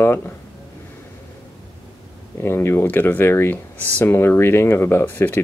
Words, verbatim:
and you will get a very similar reading of about fifty